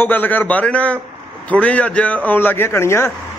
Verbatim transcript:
गल कर बाहरे ना थोड़ी जी अज आउण लग गई कणियां